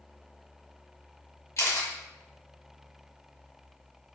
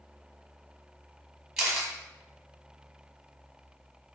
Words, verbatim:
(no speech)